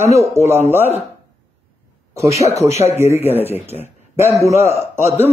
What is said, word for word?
olanlar koşa koşa geri gelecekler. Ben buna adım